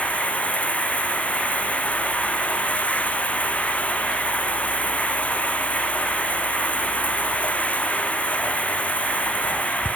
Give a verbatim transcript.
(no speech)